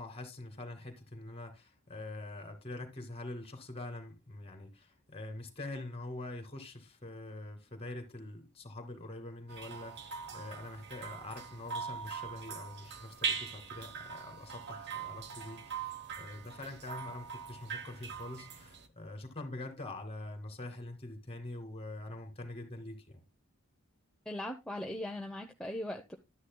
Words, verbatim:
حاسس إن فعلًا حتّة إن أنا آآ أبتدي أركّز هل الشخص ده أنا م يعني آآ مستاهل إن هو يخُش في في دايرة الصحاب القريّبة منّي والّا آآ أنا محتا عارف إن هو مثلًا مش شبهي أو مش نفس طريقتي فابتدي أبقى أسطّح علاقتي بيه. آآ ده فعلًا كلام أنا ما كنتش مفكّر فيه خالص. آآ شكرًا بجد على النصايح اللي أنتِ اديتيهاني وأنا ممتن جدًا ليكِ يعني. العفو على إيه يعني، أنا معاك في أي وقت.